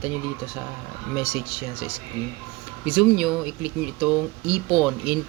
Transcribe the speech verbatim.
Kita nyo dito sa message yan sa screen. I-zoom nyo, i-click nyo itong ipon, in